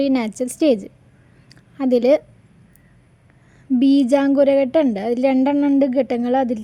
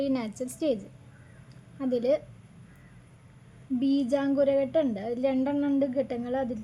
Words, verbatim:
Natural stage. അതിൽ ബീജാങ്കുരഘട്ടമുണ്ട്. അതിൽ രണ്ടെണ്ണം ഉണ്ട് ഘട്ടങ്ങൾ. അതിൽ